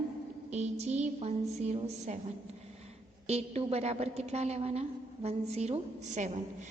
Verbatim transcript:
A G one zero seven. A two બરાબર કેટલા લેવાના? one zero seven.